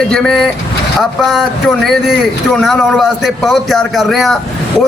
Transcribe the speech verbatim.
ਜਿਵੇਂ ਆਪਾਂ ਝੋਨੇ ਦੀ ਝੋਨਾ ਲਾਉਣ ਵਾਸਤੇ ਪੌਦ ਤਿਆਰ ਕਰ ਰਹੇ ਹਾਂ।